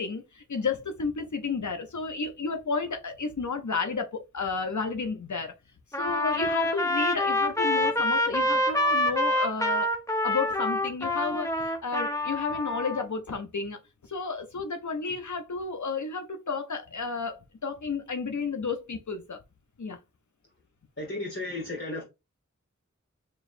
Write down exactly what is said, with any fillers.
thing, you're just simply sitting there. So you, your point is not valid apo- uh, valid in there. So you have to read, you have to know some of the, you have to know uh, about something. You have a, uh, you have a knowledge about something. So so that only you have to uh, you have to talk uh, talk in, in between those peoples. Yeah. I think it's a it's a kind of